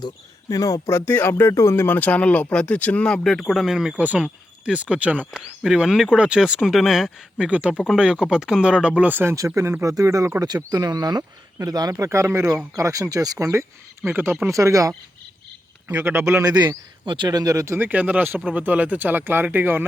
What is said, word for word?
నేను ప్రతి అప్డేట్ ఉంది మన ఛానల్లో, ప్రతి చిన్న అప్డేట్ కూడా నేను మీకోసం తీసుకొచ్చాను. మీరు ఇవన్నీ కూడా చేసుకుంటేనే మీకు తప్పకుండా ఈ యొక్క పథకం ద్వారా డబ్బులు వస్తాయని చెప్పి నేను ప్రతి వీడియోలో కూడా చెప్తూనే ఉన్నాను. మీరు దాని ప్రకారం మీరు కరెక్షన్ చేసుకోండి, మీకు తప్పనిసరిగా ఈ యొక్క డబ్బులు అనేది వచ్చేయడం జరుగుతుంది. కేంద్ర రాష్ట్ర ప్రభుత్వాలు అయితే చాలా క్లారిటీగా ఉన్నాయి.